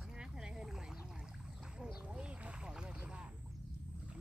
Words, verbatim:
นะอะไรเฮ้ยหน่อยหน่อยโอ้ยเขาขอเลยที่บ้าน